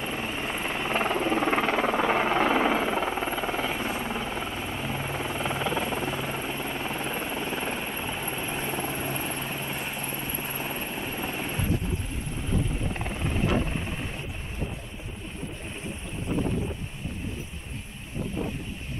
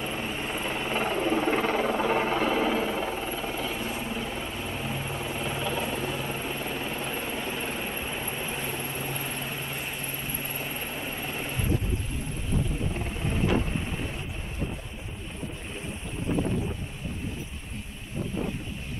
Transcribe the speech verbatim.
(no speech)